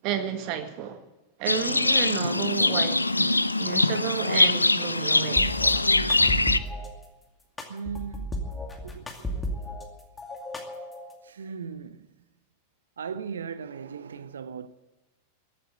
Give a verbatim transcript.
and insightful. I read her novel White Heat years ago and it blew me away. Hmm. I've heard amazing things about